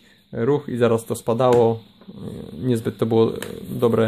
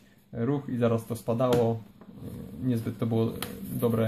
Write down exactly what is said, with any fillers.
ruch i zaraz to spadało. Niezbyt to było dobre